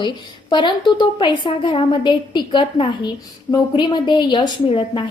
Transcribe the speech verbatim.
परंतु तो पैसा घरामध्ये टिकत नाही, नोकरीमध्ये यश मिळत नाही।